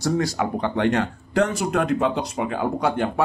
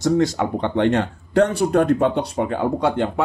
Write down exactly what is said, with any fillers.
jenis alpukat lainnya dan sudah dipatok sebagai alpukat yang